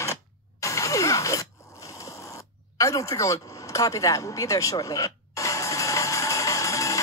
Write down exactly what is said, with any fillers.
I don't think I'll... Copy that. We'll be there shortly.